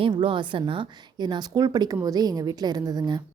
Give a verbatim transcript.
ஏன் இவ்வளோ ஆசைன்னா இது நான் ஸ்கூல் படிக்கும்போதே எங்கள் வீட்டில் இருந்ததுங்க.